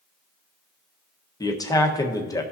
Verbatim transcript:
The attack and the debt